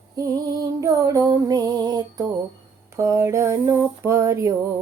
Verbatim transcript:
ઈંડોળો મેં તો ફળનો ભર્યો.